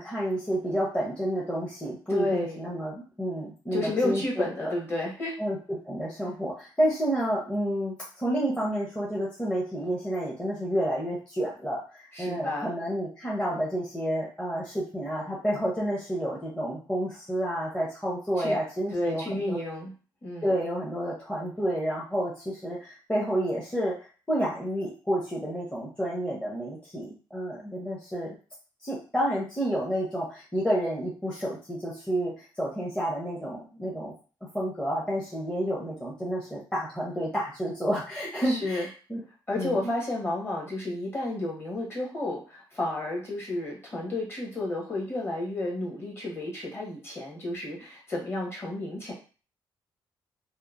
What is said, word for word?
看一些比较本真的东西，不一定是对，那么嗯，那么就是没有剧本的，精致的。对不对？没有剧本的生活。但是呢，嗯，从另一方面说，这个自媒体业现在也真的是越来越卷了。嗯，可是吧？能你看到的这些呃视频啊，它背后真的是有这种公司啊在操作呀，去真的是对，去有很多运营，嗯。对，有很多的团队，然后其实背后也是不亚于过去的那种专业的媒体。嗯，真的是既当然既有那种一个人一部手机就去走天下的那种那种风格啊，但是也有那种真的是大团队大制作。是，而且我嗯。发现往往就是一旦有名了之后，反而就是团队制作的会越来越努力去维持他以前就是怎么样成名前